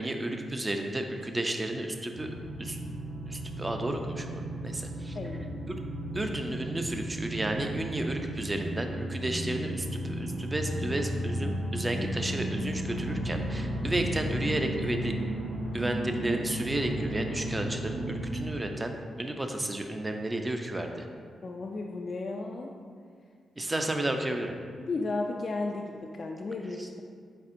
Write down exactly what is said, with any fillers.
Niye Ürgüp üzerinde ülküdeşlerini üstüpü üst, üstüpü a doğru okumuşum mu? Neyse. Ür, Ürdünlü ünlü fülükçü Üryani Ünye Ürgüp üzerinden ülküdeşlerini üstüpü üstübez üvez üzüm üzengi taşı ve üzünç götürürken üveyikten üreyerek üvedi, üvendirilerini sürüyerek yürüyen üçkağıtçıların ürkütünü üreten ünlü batısıcı ünlemleriyle ürküverdi. Abi bu ne ya? İstersen bir daha okuyabilirim. Bir daha bir geldi gibi kanka, ne diyorsun?